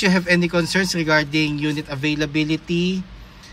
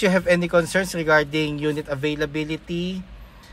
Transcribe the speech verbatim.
you have any concerns regarding unit availability,